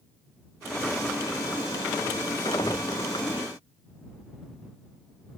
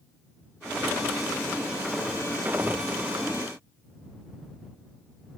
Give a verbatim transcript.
(no speech)